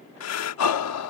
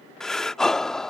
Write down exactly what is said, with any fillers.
(no speech)